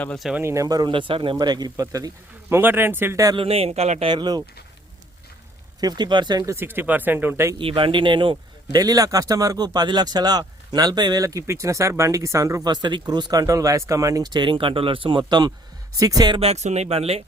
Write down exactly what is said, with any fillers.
Double seven ఈ number ఉండదు sir, number ఎగిరిపోతుంది. ముంగట రెండు సిల్ టైర్లు ఉన్నాయి, వెనకాల టైర్లు ఫిఫ్టీ పర్సెంట్ సిక్స్టీ పర్సెంట్ ఉంటాయి. ఈ బండి నేను ఢిల్లీలో కస్టమర్కు పది లక్షల నలభై వేలకు ఇప్పించిన సార్. బండికి సన్ రూఫ్ వస్తుంది, cruise control, voice commanding, steering controllers, మొత్తం సిక్స్ ఎయిర్ బ్యాగ్స్ ఉన్నాయి బండ్లే.